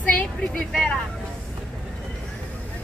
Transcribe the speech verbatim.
sempre viverá.